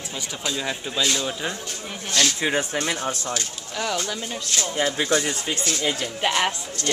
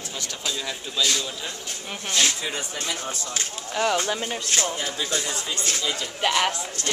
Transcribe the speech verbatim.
First of all, you have to boil the water mm-hmm. and feed us lemon or salt. Oh, lemon or salt? Yeah, because it's fixing agent. The acid. Yeah.